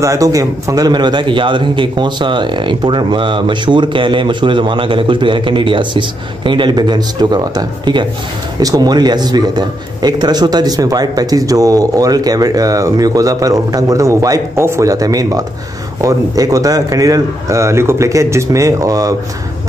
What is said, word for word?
आयतों के फंगल मैंने बताया कि याद रखें कि कौन सा इंपॉर्टेंट मशहूर कह लें, मशहूर ज़माना कह लें, कुछ भी कह लें, कैंडिडियासिस, कैंडिडा एल्बिगेंस जो करवाता है, ठीक है, इसको मोनिलियासिस भी कहते हैं। एक थ्रश होता है जिसमें वाइट पैचेस जो ओरल म्यूकोजा पर और टंग पर वो वाइप ऑफ हो जाता है, मेन बात। और एक होता है कैंडिडल ल्यूकोप्लेकिया जिसमें